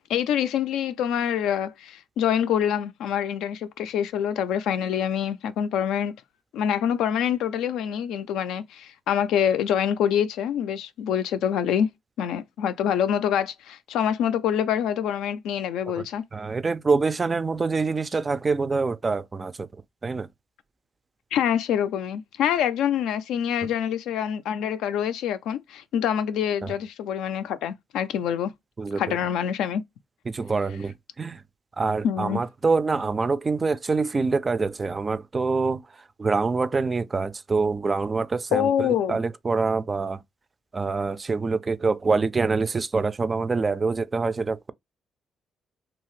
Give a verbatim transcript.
এই তো রিসেন্টলি তোমার আ জয়েন করলাম। আমার ইন্টার্নশিপটা শেষ হলো। তারপরে ফাইনালি আমি এখন পার্মানেন্ট, মানে এখনো পার্মানেন্ট টোটালি হয়নি, কিন্তু মানে আমাকে জয়েন করিয়েছে। বেশ বলছে তো ভালোই, মানে হয়তো ভালো মতো কাজ ছ মাস মতো করলে পারে হয়তো পার্মানেন্ট নিয়ে নেবে বলছে। আহ, এটাই প্রবেশনের মতো যে জিনিসটা থাকে বোধহয় ওটা এখন আছো তো, তাই না? হ্যাঁ সেরকমই। হ্যাঁ, একজন সিনিয়র জার্নালিস্টের আন্ডারে রয়েছে এখন, কিন্তু আমাকে দিয়ে হ্যাঁ, যথেষ্ট পরিমাণে খাটায়। আর কি বলবো, বুঝতে খাটানোর পেরেছি। মানুষ আমি। কিছু করার নেই। আর হুম। আমার তো না, আমারও কিন্তু অ্যাকচুয়ালি ফিল্ডে কাজ আছে। আমার তো গ্রাউন্ড ওয়াটার নিয়ে কাজ, তো গ্রাউন্ড ওয়াটার স্যাম্পল ও। কালেক্ট করা বা আহ, সেগুলোকে কোয়ালিটি অ্যানালিসিস করা সব আমাদের ল্যাবেও যেতে হয়, সেটা